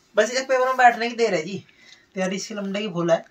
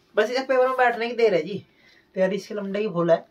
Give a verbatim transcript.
बस इस पे बैठने की देर है जी, तैयारी इसकी लमडे की फूल है।